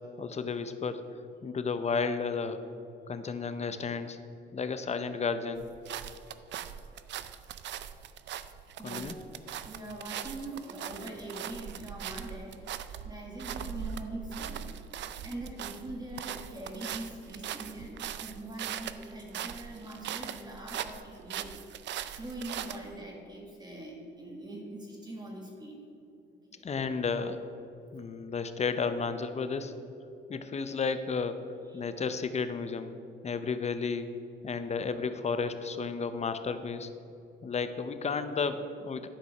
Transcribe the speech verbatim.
Also, they whisper into the wild. Uh, Kanchenjunga stands like a silent guardian. Continue. Yeah, watching uh, the every drama that rises to morning sun, and the people there carry this discipline, while the elder masters the art of his ways, though in a world that keeps uh, in, in, insisting on speed. And uh, mm, the state Arunachal Pradesh, it feels like uh, nature's secret museum. Every valley and uh, every forest showing a masterpiece. Like we can't the we